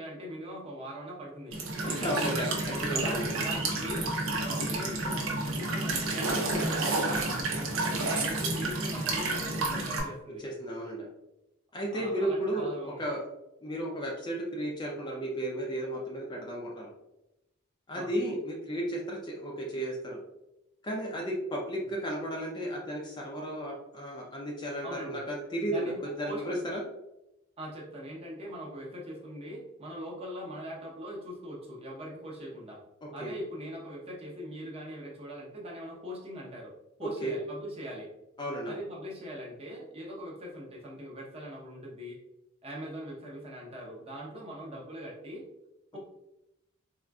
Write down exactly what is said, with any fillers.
అంటే మినిమం ఒక వారం పడుతుంది. అయితే మీరు ఇప్పుడు ఒక మీరు ఒక వెబ్సైట్ క్రియేట్ చేయాలనుకుంటారు, మీ పేరు మీద ఏదో మొత్తం మీద పెడదాం అనుకుంటారు. అది మీరు క్రియేట్ చేస్తారు, ఓకే చేస్తారు. కానీ అది పబ్లిక్‌గా కనపడాలంటే దానికి సర్వర్ ఆహ్, అందించాలంటారు. నాకు అది తెలీదు. దాన్ని వివరిస్తారా? ఆ! చెప్తాను. ఏంటంటే మనం ఒక వెబ్‌సైట్ చేసుకుంది మన లోకల్‌లో మన ల్యాప్‌టాప్‌లో చూసుకోవచ్చు. ఎవరికీ పోస్ట్ చేయకుండా. అదే ఇప్పుడు నేను ఒక వెబ్‌సైట్ చేసి మీరు గాని ఎవరైనా చూడాలంటే దాన్ని ఏమన్నా పోస్టింగ్ అంటారు. పోస్ట్ చేయాలి. పబ్లిష్ చేయాలి. అవునండి. అది పబ్లిష్ చేయాలంటే ఏదో ఒక వెబ్‌సైట్స్ ఉంటాయి. సంథింగ్ వెబ్‌సైట్ అని ఒకటి ఉంటుంది. అమెజాన్ వెబ్ సర్వీస్ అని అంటారు. దాంట్లో మనం డబ్బులు కట్టి